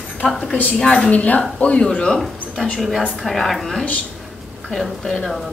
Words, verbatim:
tatlı kaşığı yardımıyla oyuyorum. Zaten şöyle biraz kararmış. Karalıkları da alalım.